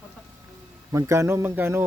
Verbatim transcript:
Magkano, magkano?